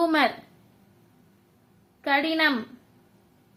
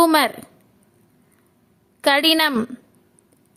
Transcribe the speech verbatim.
Umar கடினம்